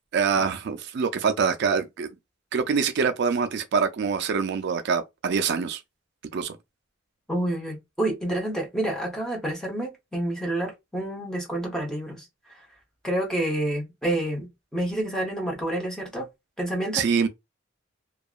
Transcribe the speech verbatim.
Ah, uf, lo que falta de acá, que creo que ni siquiera podemos anticipar a cómo va a ser el mundo de acá a diez años, incluso. Uy, uy, uy. Uy, interesante. Mira, acaba de aparecerme en mi celular un descuento para libros. Creo que eh, me dijiste que estaba leyendo Marco Aurelio, ¿cierto? ¿Pensamiento? Sí,